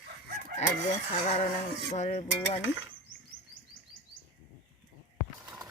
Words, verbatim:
একদম সাধারণ ঘরের বউ আমি।